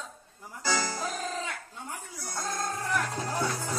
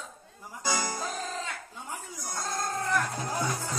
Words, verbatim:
Nama? Nama? Nama?